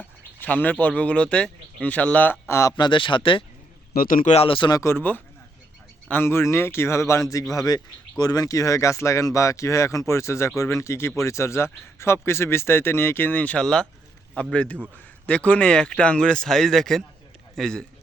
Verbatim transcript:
সামনের পর্বগুলোতে ইনশাল্লাহ আপনাদের সাথে নতুন করে আলোচনা করব আঙ্গুর নিয়ে, কিভাবে বাণিজ্যিকভাবে করবেন, কিভাবে গাছ লাগান বা কিভাবে এখন পরিচর্যা করবেন, কি কি পরিচর্যা সব কিছু বিস্তারিত নিয়ে কিন্তু ইনশাল্লাহ আপডেট দেব। দেখুন এই একটা আঙ্গুরের সাইজ দেখেন, এই যে